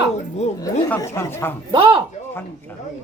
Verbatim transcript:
뭐, 뭐, 참, 참, 참. 나!